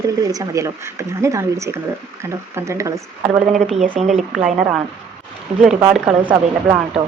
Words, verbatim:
വലുത് മേടിച്ചാൽ മതിയല്ലോ. അപ്പം ഞാനിതാണ് മേടിച്ചേക്കുന്നത്. കണ്ടോ, പന്ത്രണ്ട് കളേഴ്സ്. അതുപോലെ തന്നെ ഇത് പി എസ് സിൻ്റെ ലിപ് ലൈനറാണ്. ഇതിൽ ഒരുപാട് കളേഴ്സ് അവൈലബിൾ ആണ് കേട്ടോ.